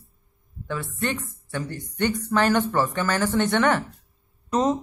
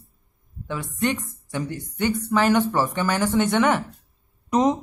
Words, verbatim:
तब सिक्स सेमती six minus plus का माइनस नहीं ना टू